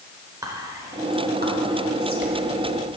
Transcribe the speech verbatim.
I always